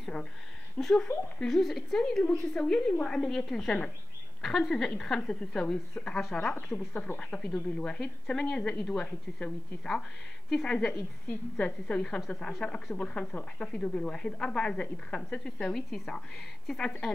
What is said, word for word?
نشوفوا الجزء الثاني للمتساوية اللي هو عملية الجمع. خمسة زائد خمسة تساوي عشرة، اكتب الصفر واحتفظ بالواحد. ثمانية زائد واحد تساوي تسعة. تسعة زائد ستة تساوي خمسة عشر، اكتب الخمسة واحتفظ بالواحد. أربعة زائد خمسة تساوي تسعة. تسعة